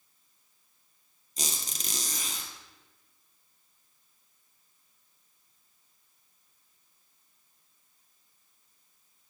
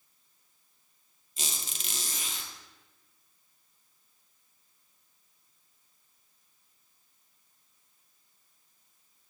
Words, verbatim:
(no speech)